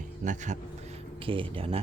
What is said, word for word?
นะครับโอเคเดี๋ยวนะ